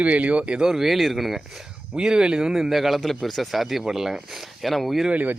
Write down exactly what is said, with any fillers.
வேலியோ ஏதோ ஒரு வேலி இருக்கணுங்க. உயிர் வேலி வந்து இந்த காலத்தில் பெருசாக சாத்தியப்படலைங்க. ஏன்னா உயிர் வேலி வச்சு